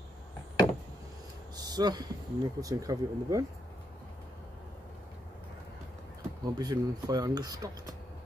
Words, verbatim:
So, mal kurz den Kaffee umrühren. Mal ein bisschen Feuer angestockt.